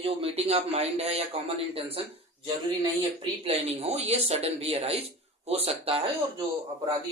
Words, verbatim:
जो meeting of mind है या कॉमन इंटेंशन जरूरी नहीं है प्री प्लानिंग हो, ये सडन भी अराइज हो सकता है। और जो अपराधी